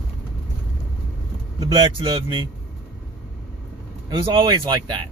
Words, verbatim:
The blacks love me. It was always like that.